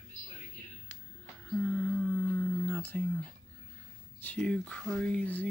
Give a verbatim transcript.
Um, nothing too crazy.